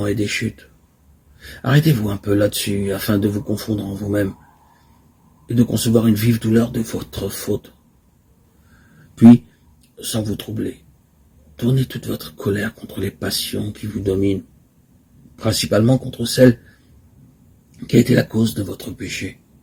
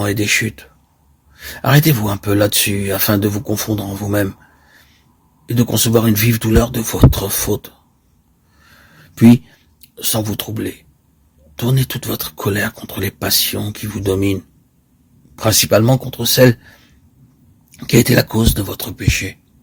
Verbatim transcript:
et des chutes. Arrêtez-vous un peu là-dessus afin de vous confondre en vous-même et de concevoir une vive douleur de votre faute. Puis, sans vous troubler, tournez toute votre colère contre les passions qui vous dominent, principalement contre celle qui a été la cause de votre péché.